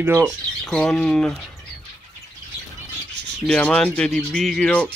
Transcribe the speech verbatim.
con diamante di Bigiro